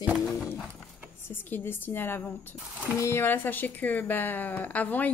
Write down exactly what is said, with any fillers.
C'est ce qui est destiné à la vente. Mais voilà, sachez que bah, avant,